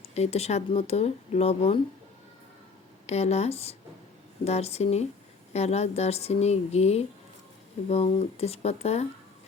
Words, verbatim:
এই তো স্বাদ মতো লবণ, এলাচ, দারচিনি, এলাচ, দারচিনি, ঘি এবং তেজপাতা